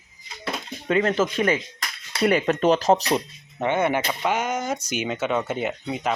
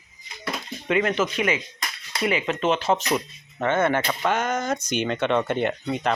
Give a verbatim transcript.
ตัวนี้เป็นตัวขี้เหล็กขี้เหล็กเป็นตัวท็อปสุดเออนะครับป๊าดสีไม่กระดอกกระเดี่ยมีตาม